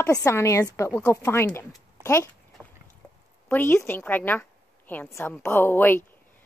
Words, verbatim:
Papa-san is, but we'll go find him. Okay? What do you think, Ragnar? Handsome boy.